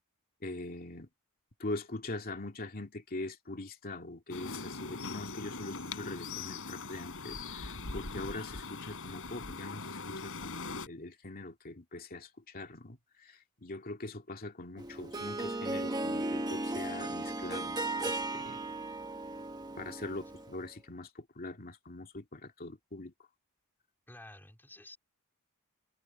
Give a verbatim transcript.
eh, tú escuchas a mucha gente que es purista o que es así de que no, es que yo solo escucho el reggaetón, el trap de antes, porque ahora se escucha como pop, ya no se escucha como el, el género que empecé a escuchar, ¿no? Y yo creo que eso pasa con muchos, muchos géneros donde el pop se ha mezclado, este, para hacerlo pues, ahora sí que más popular, más famoso y para todo el público. Claro, entonces